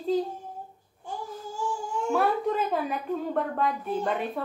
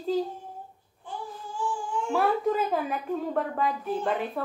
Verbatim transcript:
Maal ture kanatti mu barbaadde barreeffama